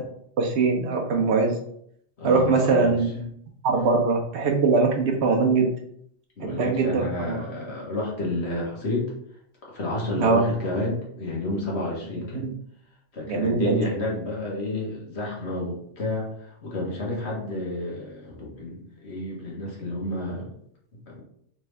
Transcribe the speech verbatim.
بسين، اروح المعز، اروح مثلا بحر بره. بحب الاماكن دي في رمضان جدا، ما بحبها اقولكش جدا يعني، في رمضان. انا رحت الحسيت في العشر اه، الاواخر كمان، يعني يوم سبعة وعشرين كده. فكانت جميله الدنيا دي. هناك بقى ايه، زحمه وبتاع. وكان مش عارف حد من ايه، من الناس اللي هم